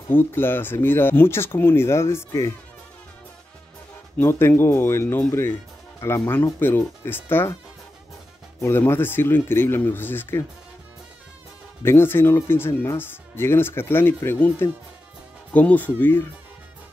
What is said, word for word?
Jutla, se mira muchas comunidades que no tengo el nombre a la mano, pero está por demás decirlo increíble, amigos. Así es que vénganse y no lo piensen más, lleguen a Azcatlán y pregunten cómo subir